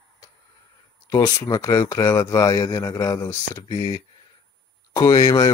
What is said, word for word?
To su na kraju krajeva dva jedina grada u Srbiji koji imaju